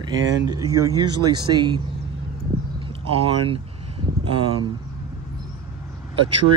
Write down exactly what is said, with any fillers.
And you'll usually see on um, a tree